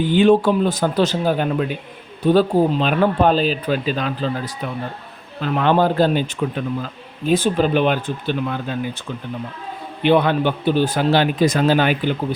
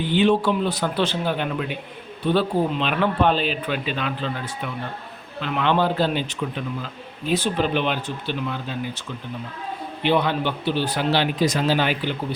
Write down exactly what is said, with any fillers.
ఈ లోకంలో సంతోషంగా కనబడి తుదకు మరణం పాలయ్యేటువంటి దాంట్లో నడుస్తూ ఉన్నారు. మనం ఆ మార్గాన్ని ఎంచుకుంటున్నామా? యేసు ప్రభుల వారు చూపుతున్న మార్గాన్ని ఎంచుకుంటున్నామా? యోహాను భక్తుడు సంఘానికి సంఘ నాయకులకు